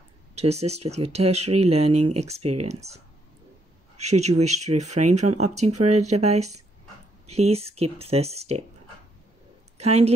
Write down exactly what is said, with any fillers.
to assist with your tertiary learning experience. Should you wish to refrain from opting for a device, please skip this step. Kindly